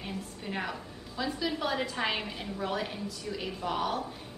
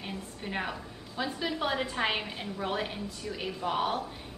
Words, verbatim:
and spoon out one spoonful at a time and roll it into a ball.